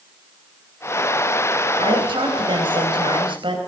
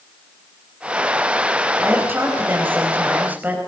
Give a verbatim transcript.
I have talked to them sometimes, but